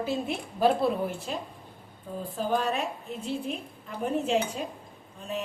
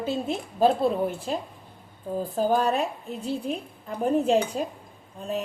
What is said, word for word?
પ્રોટીનથી ભરપૂર હોય છે. તો સવારે ઇઝીથી આ બની જાય છે અને